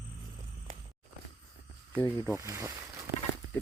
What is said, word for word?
เจออีกดอกนะครับ